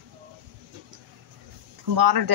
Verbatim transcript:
Modern day